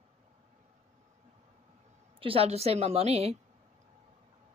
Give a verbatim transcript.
Just had to save my money.